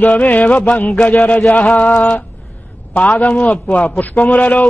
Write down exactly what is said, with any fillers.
त्वमेव पंकजरजः पादము పుష్పములలో